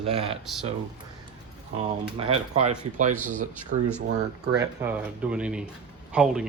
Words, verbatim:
that. So um, I had quite a few places that the screws weren't uh, doing any holding